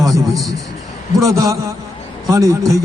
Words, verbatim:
Burada hani